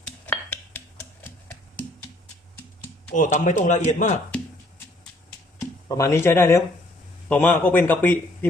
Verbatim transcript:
โอ้ตำไม่ต้องละเอียดมากประมาณนี้ใช้ได้แล้วต่อมาก็เป็นกะปิที่